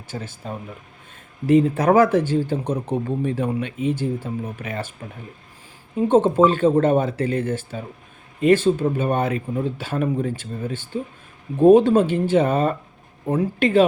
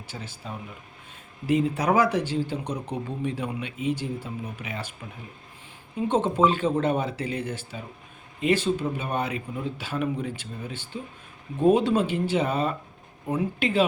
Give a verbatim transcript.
హెచ్చరిస్తూ ఉన్నారు. దీని తర్వాత జీవితం కొరకు భూమి మీద ఉన్న ఈ జీవితంలో ప్రయాసపడాలి. ఇంకొక పోలిక కూడా వారు తెలియజేస్తారు. యేసు ప్రభుల వారి పునరుద్ధానం గురించి వివరిస్తూ, గోధుమ గింజ ఒంటిగా